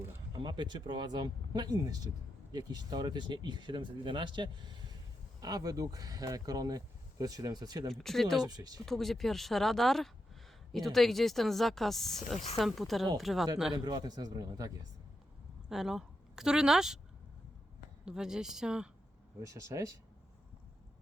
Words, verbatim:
A mapy trzy prowadzą na inny szczyt, jakiś teoretycznie ich siedemset jedenaście, a według Korony to jest siedemset siedem. Czyli tu, tu gdzie pierwszy radar i nie, tutaj to... gdzie jest ten zakaz wstępu, teren o, prywatny. Teren prywatny, wstęp zbrojony, tak jest. Elo. Który nasz? dwadzieścia... dwadzieścia sześć?